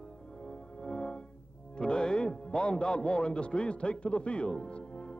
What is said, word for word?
Today, bombed-out war industries take to the fields.